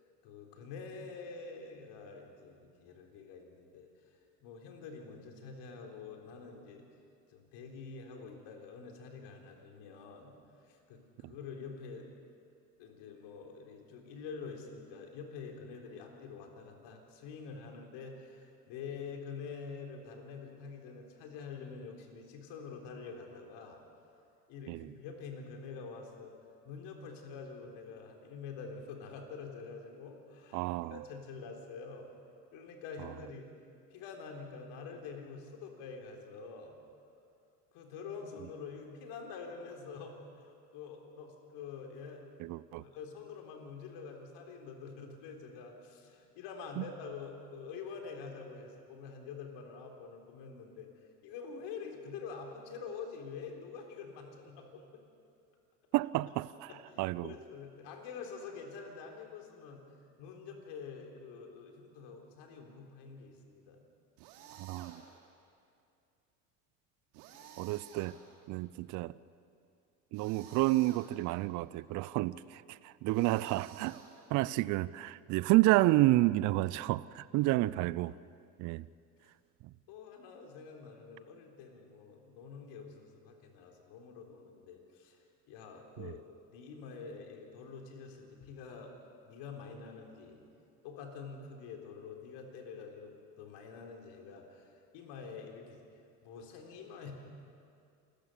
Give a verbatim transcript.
그 근혜가 이제 여러 개가 있는데 뭐 형들이 먼저 차지하고 나는 이제 좀 대기하고 있다가 어느 자리가 하나 비면 그 그거를 옆에 이제 뭐 이렇게 쭉 일렬로 있으니까 옆에 그네들이 앞뒤로 왔다 갔다 스윙을 하는데 내 그네를 다른 애들이 타기 전에 차지하려는 욕심이 직선으로 달려가다가 이렇게 옆에 있는 그네가 와서 눈옆을 쳐가지고 내가 한 일 미터 정도 나가 떨어져가지고 아. 피가 철철 났어요. 그러니까 아. 형들이 피가 나니까 나를 데리고 수도가에 가서 그 더러운 손으로 음. 피난다 그러면서 그, 그, 예, 그 손으로 막 문질러가지고 살이 너덜너덜해져가 이러면 안 된다고 그 의원에 가자고 해서 보면 한 여덟 번을 아홉 번을 보냈는데 이거 뭐 왜 이렇게 그대로 아무 채로 오지 왜 누가 이걸 맞췄나 보면 아이고 안경을 써서 괜찮은데 안경 벗으면 눈 옆에 그 흉터가 살이 움푹 파인 게 있습니다. 아, 어렸을 때는 진짜 너무 그런 것들이 많은 것 같아요. 그런 누구나 다 하나씩은 이제 훈장이라고 하죠. 훈장을 달고. 예. 또 하나 생각나는 건 어릴 때는 뭐 노는 게 없어서 밖에 나가서 몸으로 노는데 야, 그 네 이마에 돌로 찢었을 때 피가 네가 많이 나는지 똑같은 크기의 돌로 네가 때려가지고 더 많이 나는지 얘가 이마에 이렇게 뭐 생이마에